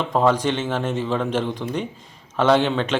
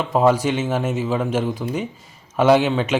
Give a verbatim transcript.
Fall ceiling అనేది ఇవ్వడం జరుగుతుంది. అలాగే మెట్ల